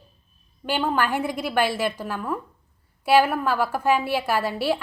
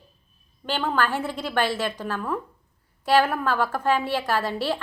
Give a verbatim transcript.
మేము మహేంద్రగిరి బయలుదేరుతున్నాము. కేవలం మా ఒక్క ఫ్యామిలీయే కాదండి,